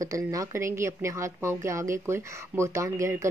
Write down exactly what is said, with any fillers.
कत्ल ना करेंगी, अपने हाथ पाँव के आगे कोई बोहतान गैर